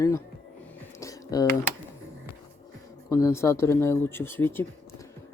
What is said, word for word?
Конденсатори найлучші в світі.